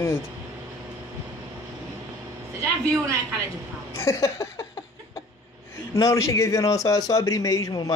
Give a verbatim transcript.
Você já viu, né, cara de pau? Não, não cheguei a ver não, só, só abri mesmo, mas...